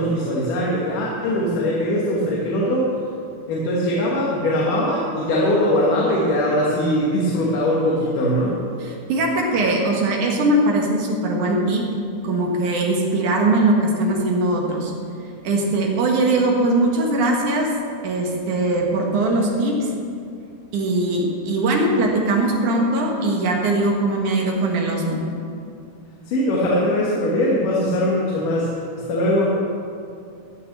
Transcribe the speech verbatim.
visualizar, ah, me gustaría que esto, me gustaría que el otro. Entonces llegaba, grababa y ya luego lo guardaba y ya ahora sí disfrutaba un poquito, ¿no? Fíjate que, o sea, eso me parece súper buen tip, como que inspirarme en lo que están haciendo otros. Este, oye Diego, pues muchas gracias este, por todos los tips y, y bueno, platicamos pronto y ya te digo cómo me ha ido con el oso. Sí, ojalá te vaya súper bien y puedas usar mucho más. Hasta luego.